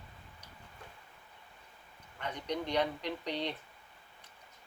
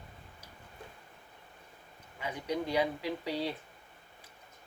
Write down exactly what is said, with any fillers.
อาจจะเป็นเดือนเป็นปี